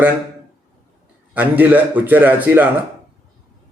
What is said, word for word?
അഞ്ചില് ഉച്ചരാശിയിലാണ്.